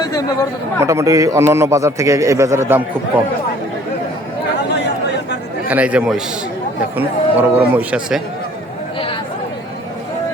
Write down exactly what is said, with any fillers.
মোটামুটি অন্য অন্য বাজার থেকে এই বাজারের দাম খুব কম। এখানে এই যে মহিষ দেখুন, বড় বড় মহিষ আছে।